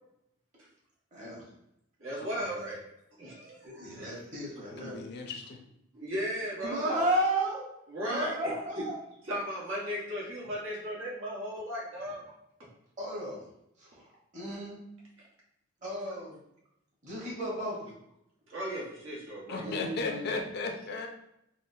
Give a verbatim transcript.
Wow. That's wild, right? That's it right now. Be interesting. Yeah, bro. Oh! Right. Talking about my next door, you my next door neighbor my whole life, dog. Hold on. Mm. Uh, just keep up on me. Oh yeah, for shit, sure, bro.